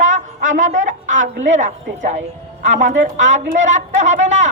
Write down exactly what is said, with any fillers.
আমাদের আগলে রাখতে চায়, আমাদের আগলে রাখতে হবে না,